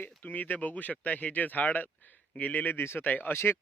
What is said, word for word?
तुम्ही इथे बघू शकता, हे जे झाड गेलेले दिसत आहे, असे